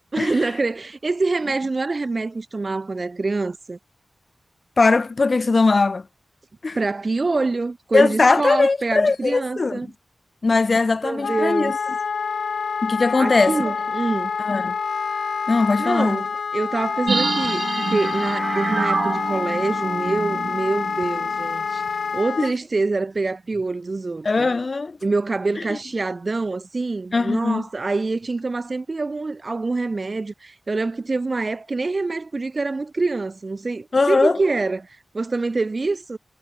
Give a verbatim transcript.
Na cre- Esse remédio não era remédio que a gente tomava quando era criança? Para, por que que você tomava? Pra piolho, coisa de escola que Exatamente pegava de criança. isso. Mas é Meu exatamente para isso. Deus. O que que Aqui, acontece? hum, Ah, não, pode falar. não, eu tava pensando aqui, porque na, teve uma época de colégio, meu, meu Deus, gente. Ô tristeza era pegar piolho dos outros. Ah, E meu cabelo cacheadão, assim, aham. nossa, aí eu tinha que tomar sempre algum, algum remédio. Eu lembro que teve uma época que nem remédio podia, que eu era muito criança, não sei, não sei o que que Aham. era. Você também teve isso?